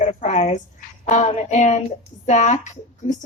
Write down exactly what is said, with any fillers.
get a prize. Um, and Zach Gustav